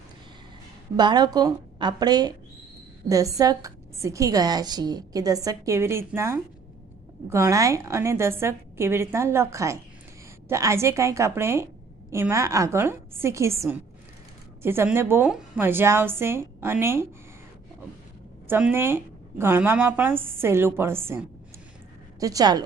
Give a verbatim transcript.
બાળકો, આપણે દશક શીખી ગયા છીએ કે દશક કેવી રીતના ગણાય અને દશક કેવી રીતના લખાય. તો આજે કંઈક આપણે એમાં આગળ શીખીશું જે તમને બહુ મજા આવશે અને તમને ગણવામાં પણ સહેલું પડશે. તો ચાલો